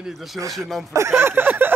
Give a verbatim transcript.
Niet, dat is heel gênant voor de kijker.